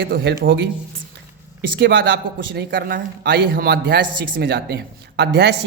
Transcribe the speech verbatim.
तो हेल्प होगी। इसके बाद आपको कुछ नहीं करना है। आइए हम अध्याय सिक्स में जाते हैं। अध्याय